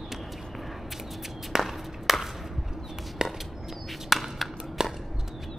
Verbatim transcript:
(no speech)